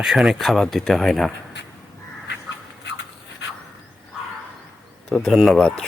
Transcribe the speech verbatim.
রাসায়নিক খাবার দিতে হয় না। তো ধন্যবাদ।